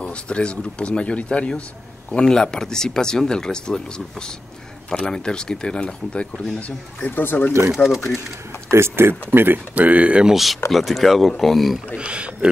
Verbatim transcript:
Los tres grupos mayoritarios, con la participación del resto de los grupos parlamentarios que integran la Junta de Coordinación. Entonces, el diputado Cris. Este, mire, eh, hemos platicado con el